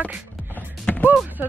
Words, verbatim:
Woo! So